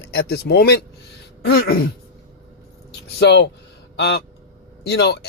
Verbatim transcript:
at this moment. So, uh, you know,